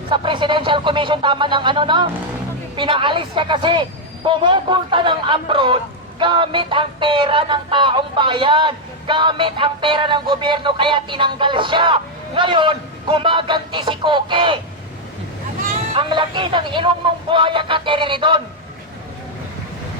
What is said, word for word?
Sa Presidential Commission, tama ng ano, no? Pinaalis siya kasi pumupunta ng abroad gamit ang pera ng taong bayan, gamit ang pera ng gobyerno, kaya tinanggal siya. Ngayon, gumaganti si Koke. Ang laki ng ilong mong buhaya ka, Tereridon.